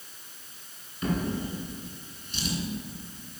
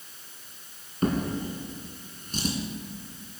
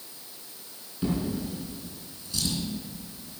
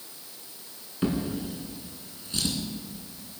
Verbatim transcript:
(no speech)